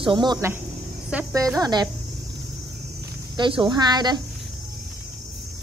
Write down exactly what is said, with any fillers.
Số một này, xếp P rất là đẹp. Cây số hai đây.